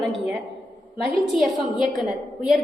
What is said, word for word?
வழங்கிய மகிழ்ச்சி எஃப்எம் இயக்குனர் உயர்